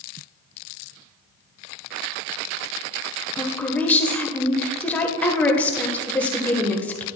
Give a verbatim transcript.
Oh, gracious heaven, did I ever expect this would be the next